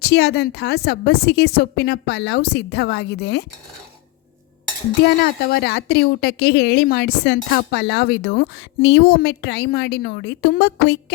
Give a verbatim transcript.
ರುಚಿಯಾದಂತಹ ಸಬ್ಬಸಿಗೆ ಸೊಪ್ಪಿನ ಪಲಾವ್ ಸಿದ್ಧವಾಗಿದೆ. ಮಧ್ಯಾಹ್ನ ಅಥವಾ ರಾತ್ರಿ ಊಟಕ್ಕೆ ಹೇಳಿ ಮಾಡಿಸಿದಂತಹ ಪಲಾವ್ ಇದು. ನೀವು ಒಮ್ಮೆ ಟ್ರೈ ಮಾಡಿ ನೋಡಿ. ತುಂಬ ಕ್ವಿಕ್